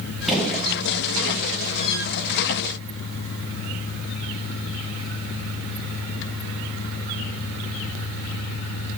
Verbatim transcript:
(no speech)